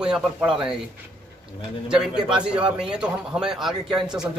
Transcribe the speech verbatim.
यहाँ पर पड़ा रहे। जब इनके पास ही जवाब नहीं है तो हम हमें आगे क्या इनसे